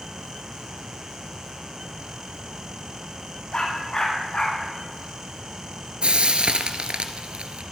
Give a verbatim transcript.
(no speech)